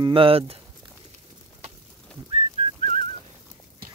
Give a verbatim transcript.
محمد.